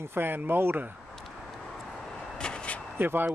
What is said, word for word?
fan motor. If I